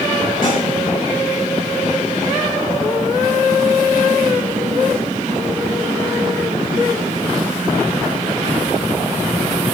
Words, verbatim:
(no speech)